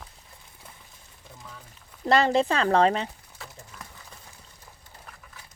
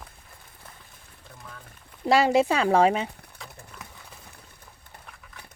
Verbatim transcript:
ประมาณนั่งได้สามร้อยไหม